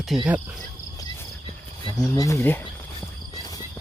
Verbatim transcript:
ถือครับยังมุมอยู่ดิ